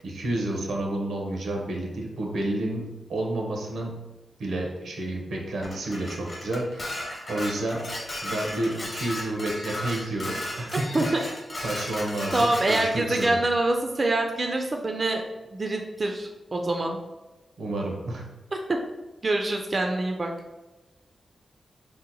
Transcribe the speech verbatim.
iki yüz yıl sonra bunun olmayacağı belli değil. Bu bellinin olmamasının bile şeyi, beklentisi bile çok güzel. O yüzden ben bir iki yüz yıl beklemeye gidiyorum. Tamam, eğer gezegenler arası seyahat gelirse beni dirilttir o zaman. Umarım. Görüşürüz, kendine iyi bak.